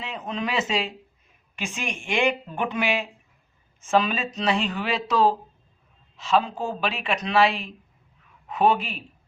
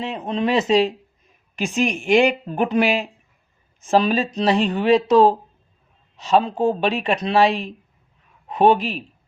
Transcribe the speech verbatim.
ने उनमें से किसी एक गुट में सम्मिलित नहीं हुए तो हमको बड़ी कठिनाई होगी।